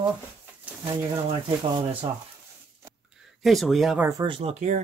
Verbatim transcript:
And you're going to want to take all this off. Okay, so we have our first look here.